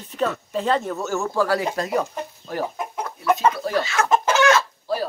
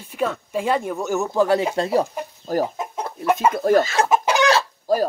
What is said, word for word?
Fica aperreadinho. Eu vou, eu vou plugar nele aqui, ó. Olha, ó. Ele fica, olha, ó. Olha, ó.